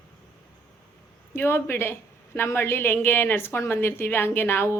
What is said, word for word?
ಯೋ ಬಿಡೆ, ನಮ್ಮ ಹಳ್ಳಿಲಿ ಹೆಂಗೆ ನಡ್ಸ್ಕೊಂಡು ಬಂದಿರ್ತೀವಿ ಹಂಗೆ ನಾವು